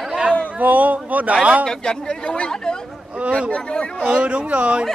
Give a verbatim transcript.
Vô, vô đỏ. Chụp dành cho vui. Ừ, ừ đúng rồi.